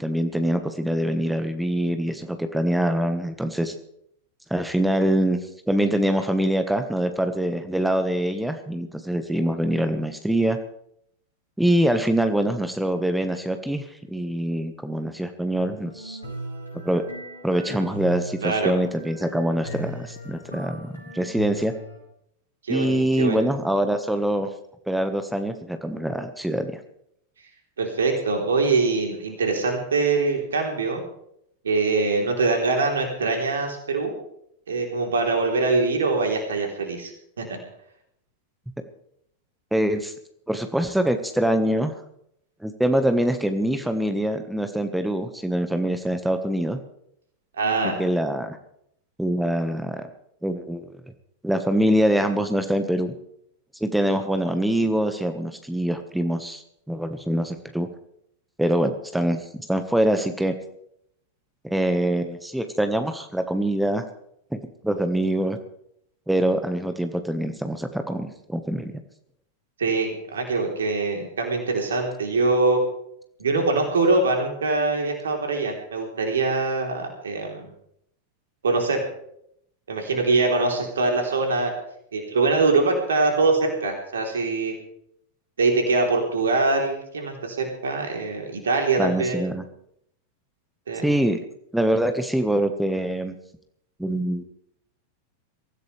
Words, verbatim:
también tenían la posibilidad de venir a vivir y eso es lo que planeaban. Entonces, al final también teníamos familia acá, ¿no? De parte del lado de ella, y entonces decidimos venir a la maestría. Y al final, bueno, nuestro bebé nació aquí y como nació español, nos aprove aprovechamos la situación claro. Y también sacamos nuestra, nuestra residencia. Qué y bueno, bueno, ahora solo esperar dos años y sacamos la ciudadanía. Perfecto. Oye, interesante el cambio. Eh, ¿no te dan ganas, no extrañas Perú eh, como para volver a vivir o ya estás ya feliz? Es, por supuesto que extraño. El tema también es que mi familia no está en Perú, sino mi familia está en Estados Unidos. Así que Ah, la, la, la familia de ambos no está en Perú. Sí tenemos, bueno, amigos y algunos tíos, primos, unos en Perú. Pero bueno, están, están fuera, así que eh, sí extrañamos la comida, los amigos, pero al mismo tiempo también estamos acá con, con familia. sí, ah, qué, qué cambio interesante. Yo, yo no conozco Europa, nunca he viajado para allá. Me gustaría eh, conocer. Me imagino que ya conoces toda la zona. Eh, lo bueno de Europa es que está todo cerca. O sea, si de ahí te queda Portugal, ¿qué más está cerca? Eh, Italia también. Francia. Eh, Sí, la verdad que sí, porque mm,